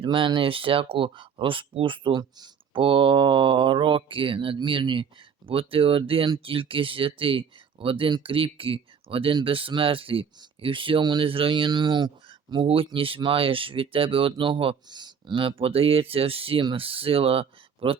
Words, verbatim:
від мене всяку розпусту, пороки надмірні, бо ти один тільки святий, один кріпкий, один безсмертний, і всьому незрівнянному могутність маєш, від тебе одного подається всім сила проти